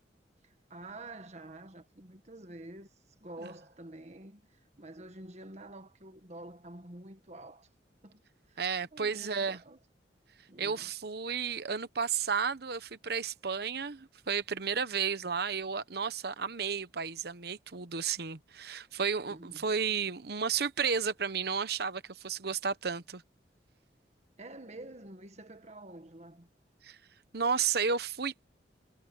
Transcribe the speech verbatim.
Ah, já, já fui muitas vezes, gosto também, mas hoje em dia não dá não, porque o dólar está muito alto, É, tá pois muito é. alto. Eu Hum. fui ano passado, eu fui para Espanha, foi a primeira vez lá. Eu, nossa, amei o país, amei tudo, assim. Foi, um- Uhum. foi uma surpresa para mim, não achava que eu fosse gostar tanto. É mesmo? E você foi para onde lá? Nossa, eu fui.